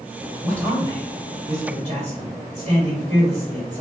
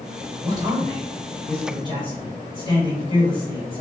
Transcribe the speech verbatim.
Autonomy is Peter Jasper, standing fearlessly at